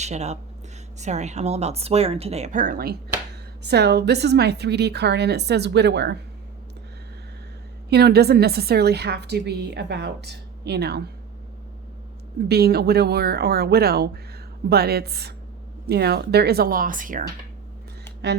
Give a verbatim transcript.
shit up. Sorry, I'm all about swearing today, apparently. So this is my three D card, and it says widower. You know, it doesn't necessarily have to be about, you know, being a widower or a widow, but it's, you know, there is a loss here. And